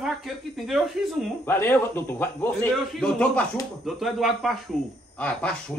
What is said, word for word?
Vaqueiro que tem, ganhou o X um. Valeu, doutor. Você. Doutor Pachuca. Doutor Eduardo Pachu. Ah, Pachu.